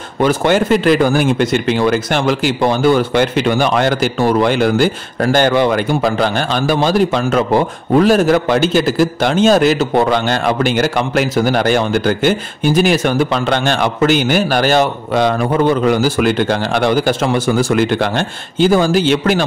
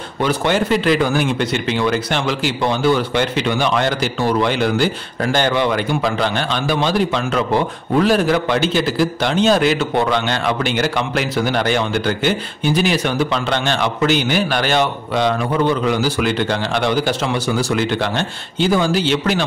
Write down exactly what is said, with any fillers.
ஒரு square feet rate வந்து நீங்கள் பேசியிருப்பீங்க. ஒரு எக்ஸாம்பிளுக்கு இப்போ வந்து ஒரு ஸ்கொயர் ஃபீட் வந்து ஆயிரத்தி எட்நூறு ரூபாயிலிருந்து ரெண்டாயிரம் ரூபாய் வரைக்கும் பண்ணுறாங்க. அந்த மாதிரி பண்ணுறப்போ உள்ளே இருக்கிற படிக்கட்டுக்கு தனியாக ரேட்டு போடுறாங்க அப்படிங்கிற கம்ப்ளைண்ட்ஸ் வந்து நிறையா வந்துட்டு இருக்கு. இன்ஜினியர்ஸ் வந்து பண்ணுறாங்க அப்படின்னு நிறையா நுகர்வோர்கள் வந்து சொல்லிட்டு இருக்காங்க, அதாவது கஸ்டமர்ஸ் வந்து சொல்லிட்டு இருக்காங்க. இது வந்து எப்படி நம்ம